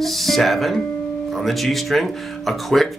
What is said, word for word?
seven on the G string, a quick